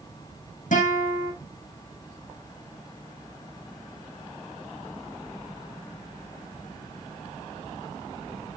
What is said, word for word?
(no speech)